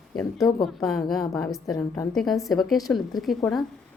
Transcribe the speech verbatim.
ఎంతో గొప్పగా భావిస్తారంట. అంతేకాదు శివకేశవులు ఇద్దరికీ కూడా